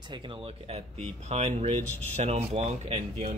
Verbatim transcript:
Taking a look at the Pine Ridge Chenin Blanc and Viognier